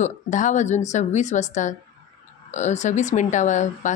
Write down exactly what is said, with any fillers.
दहा वाजून सव्वीस वाजता सव्वीस मिनटावा